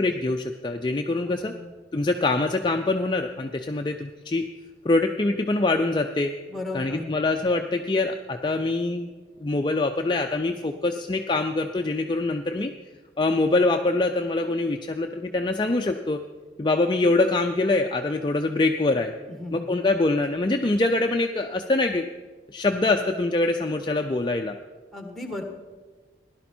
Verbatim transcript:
Break घेऊ शकता. जेणेकरून कसं तुमचं कामाचं काम पण होणार आणि त्याच्यामध्ये तुमची प्रोडक्टिव्हिटी पण वाढून जाते. कारण की बरोबर. तुम्हाला असं वाटतं, की यार आता मी मोबाईल वापरलाय, आता मी फोकसने काम करतो, जेणेकरून नंतर मी मोबाईल वापरला तर मला कोणी विचारलं तर मी त्यांना सांगू शकतो, की बाबा मी एवढं काम केलंय, आता मी थोडंसं ब्रेकवर आहे. मग कोण काय बोलणार नाही. म्हणजे तुमच्याकडे पण एक असतं ना, की शब्द असतात तुमच्याकडे समोरच्याला बोलायला. अगदी बरोबर.